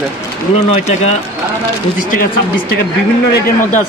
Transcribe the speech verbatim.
এগুলো নয় টাকা, পঁচিশ টাকা, ছাব্বিশ টাকা বিভিন্ন রেটের মধ্যে আছে।